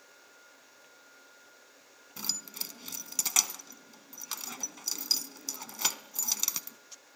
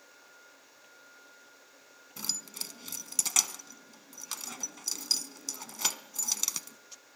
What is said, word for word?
(no speech)